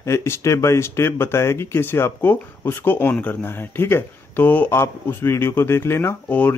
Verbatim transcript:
Step by step बताया कि कैसे आपको उसको ऑन करना है। ठीक है, तो आप उस वीडियो को देख लेना। और